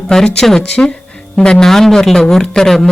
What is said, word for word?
பறிச்சு வச்சு இந்த நால்வரில் ஒருத்தரை